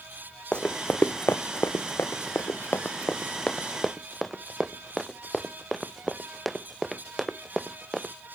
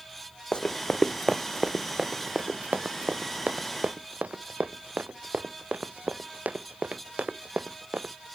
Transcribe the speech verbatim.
(no speech)